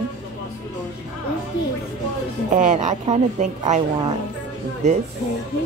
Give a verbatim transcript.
And I kind of think I want this.